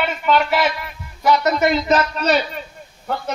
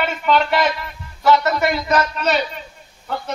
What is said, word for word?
स्मारक आहेत स्वातंत्र्य युद्धातले फक्त